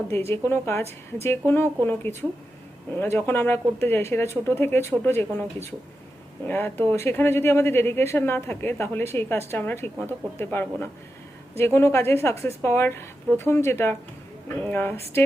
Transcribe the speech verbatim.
মধ্যে যে কোনো কাজ, যে কোনো কোনো কিছু যখন আমরা করতে যাই, সেটা ছোট থেকে ছোট যে কোনো কিছু, তো সেখানে যদি আমাদের ডেডিকেশন না থাকে তাহলে সেই কাজটা আমরা ঠিকমতো করতে পারবো না। যে কোনো কাজে সাকসেস পাওয়ার প্রথম যেটা স্টেপ